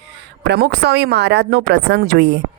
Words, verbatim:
પ્રમુખ સ્વામી મહારાજનો પ્રસંગ જોઈએ.